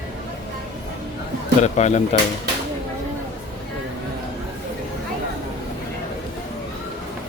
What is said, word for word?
Tara, paalam tayo.